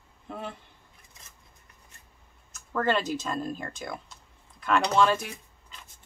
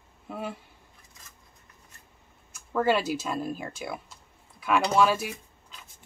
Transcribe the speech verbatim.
Hmm. We're going to do ten in here too. I kind of want to do